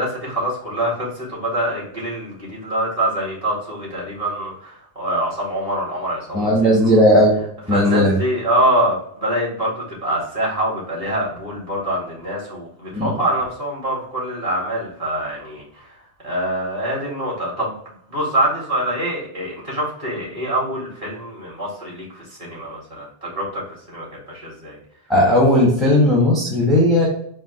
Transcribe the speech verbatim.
المدرسة دي خلاص كلها خلصت، وبدأ الجيل الجديد اللي هو يطلع زي طه دسوقي تقريبا، وعصام عمر ولا عمر عصام اه الناس دي نسيته. رايقة. الناس دي فالناس رايقة. دي اه بدأت برضو تبقى على الساحة، وبيبقى ليها قبول برضو عند الناس، وبيتفوقوا مم. على نفسهم بقى في كل الأعمال، فيعني آه هي دي النقطة. طب بص، عندي سؤال. ايه, إيه انت شفت ايه أول فيلم مصري ليك في السينما مثلا؟ تجربتك في السينما كانت ماشية ازاي؟ أول فيلم مصري ليا